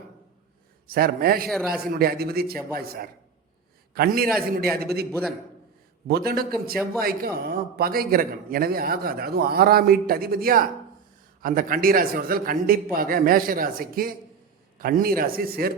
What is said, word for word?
Sir மேஷ ராசினுடைய அதிபதி செவ்வாய் சார். கன்னி ராசினுடைய அதிபதி புதன். புதனுக்கும் செவ்வாய்க்கும் பகை கிரகம், எனவே ஆகாது. அதுவும் ஆறாம் வீட்டு அதிபதியா அந்த கன்னி ராசி வருதல் கண்டிப்பாக மேஷ ராசிக்கு கன்னி ராசி சேர்த்து